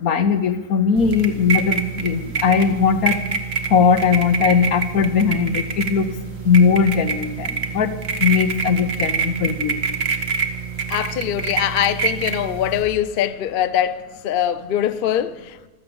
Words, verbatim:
buying a gift for me, matlab, I want a thought, I want an effort behind it. It looks more genuine then. What makes a gift genuine for you? Absolutely. I, I think, you know, whatever you said, uh, that's uh, beautiful.